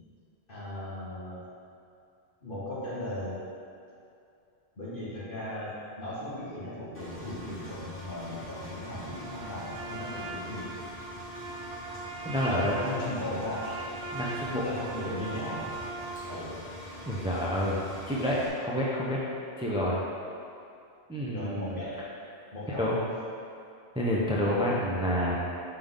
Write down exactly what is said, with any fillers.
À, một câu trả lời, bởi vì thật ra bão số chín thì nó thuộc về vũ trụ rồi, còn còn những hành tinh còn lại thì nó thuộc về thiên địa. Năng Tại lượng. nó đang nổ ra, Năng sức nó bụi. không được như nhỏ. Ừ. Ôi giời ơi, chịu đấy, không biết không biết, chịu rồi. Rồi, một Ừm, một Thế câu. đố, thế thì tôi đố bạn là